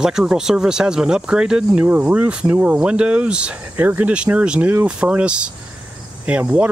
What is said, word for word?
Electrical service has been upgraded, newer roof, newer windows, air conditioners, new furnace, and water